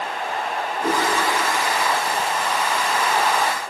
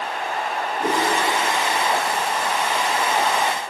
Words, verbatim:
(no speech)